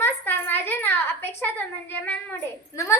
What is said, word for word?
नमस्कार, माझे नाव अपेक्षा धनंजय मेनमोडे. नमस्कार.